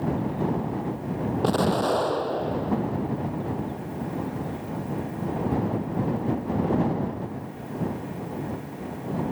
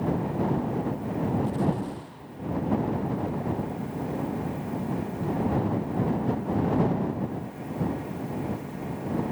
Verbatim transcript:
(no speech)